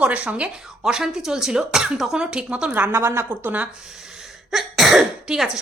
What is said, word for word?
বরের সঙ্গে অশান্তি চলছিল তখনও ঠিক মতন রান্নাবান্না করতো না, ঠিক আছে।